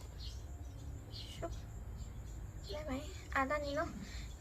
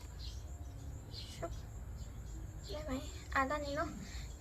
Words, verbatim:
ชุบได้ไหมอ่ะด้านนี้เนาะ